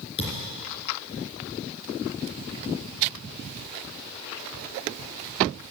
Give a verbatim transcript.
(no speech)